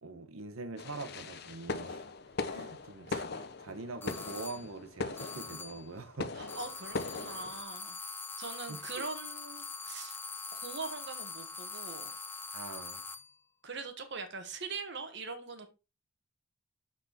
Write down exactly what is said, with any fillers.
어, 인생을 살아보다 보니 좀 잔인하고 고어한 거를 제가 찾게 되더라고요. 아 그렇구나. 저는 그런 고어한 거는 못 보고 아 그래도 조금 약간 스릴러 이런 거는